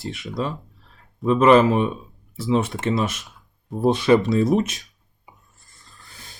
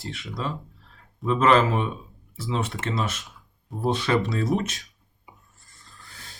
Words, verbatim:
тише, да? Вибираємо знову ж таки наш волшебний луч.